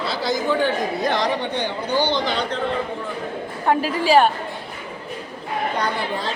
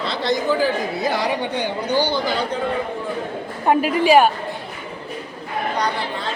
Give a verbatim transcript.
കണ്ടിട്ടില്ല.